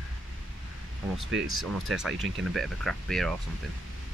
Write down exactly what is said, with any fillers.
Almost feels, almost tastes like you're drinking a bit of a craft beer or something.